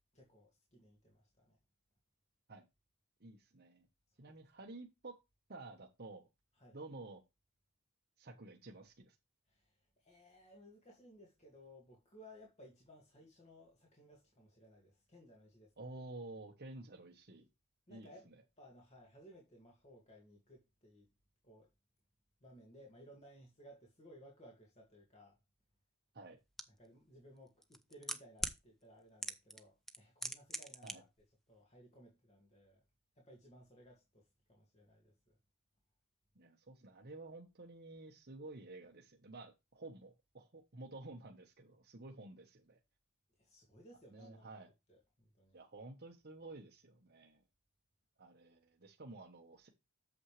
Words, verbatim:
結構好きで見てましたね。はい。いいですね。ちなみに、ハリー・ポッターだと、はい。どの作が一番好きですか？えー、難しいんですけど、僕はやっぱ一番最初の作品が好きかもしれないです。賢者の石ですね。おー、賢者の石。いいなんかやっですね。ぱあの、はい、初めて魔法界に行くっていうこう場面で、まあ、いろんな演出があってすごいワクワクしたというか、はい。なんか自分も行ってるみたいなって言ったらあれなんですけど、えこんな世界なんだはい。ってちょっと入り込めてたんで、やっぱ一番それがちょっと好きかもしれないです。ね、そうですね。あれは本当にすごい映画ですよね。まあ、本も、ほ元本なんですけど、すごい本ですよね。えすごいですよね、あね、のはい。話って本当に。いや、本当にすごいですよね。あれ。で、しかも、あの、せ